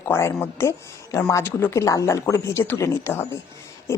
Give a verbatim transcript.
কড়াইয়ের মধ্যে এবার মাছগুলোকে লাল লাল করে ভেজে তুলে নিতে হবে।